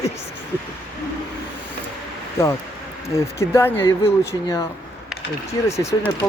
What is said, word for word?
Так, вкидання і вилучення в тіресі сьогодні